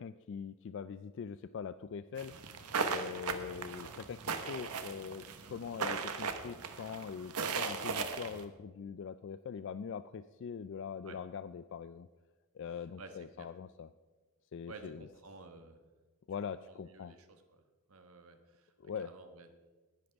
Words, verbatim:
quelqu'un qui, qui va visiter, je sais pas, la Tour Eiffel, euh, quelqu'un qui sait euh, comment elle a été construite, quand, et qui sait un peu l'histoire autour du, de la Tour Eiffel, il va mieux apprécier de la, de ouais. la regarder, par exemple. Euh, donc ouais, ça, ça rejoint ça. C'est, ouais, tu comprends, euh, voilà, tu comprends les choses, quoi. Ouais, ouais, ouais. ouais. ouais.